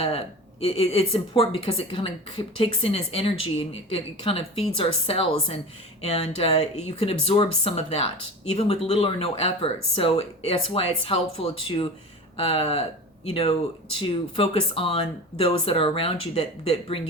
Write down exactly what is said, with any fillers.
uh, it, it's important because it kind of takes in his energy and it, it kind of feeds our cells, and and uh, you can absorb some of that even with little or no effort. So that's why it's helpful to uh, you know to focus on those that are around you that that bring